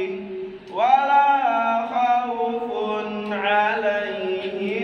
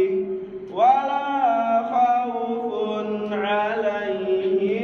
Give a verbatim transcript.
ولا خوف عليهم